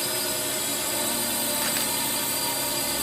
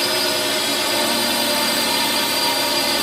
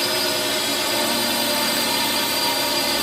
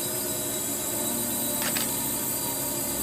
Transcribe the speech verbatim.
(no speech)